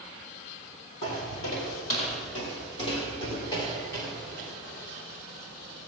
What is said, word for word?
(no speech)